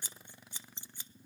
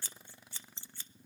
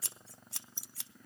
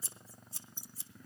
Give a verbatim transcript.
(no speech)